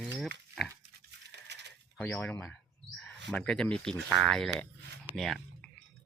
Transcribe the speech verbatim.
อ่ะเขาย้อยลงมามันก็จะมีกิ่งตายแหละเนี่ย